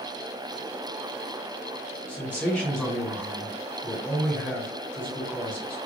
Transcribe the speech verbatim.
Sensations, on the other hand, will only have physical causes.